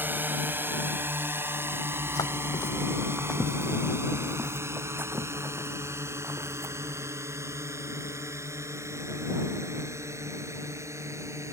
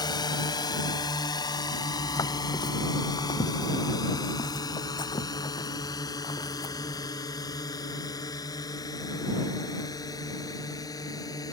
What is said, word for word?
(no speech)